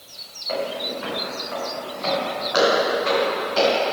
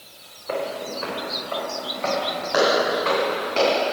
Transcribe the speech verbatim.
(no speech)